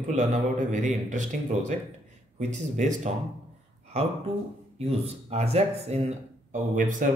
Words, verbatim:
to learn about a very interesting project which is based on how to use Ajax in a web server